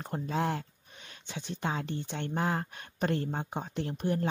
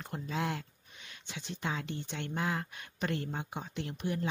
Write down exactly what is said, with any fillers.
คนแรกชชิตาดีใจมากปรีมาเกาะเตียงเพื่อน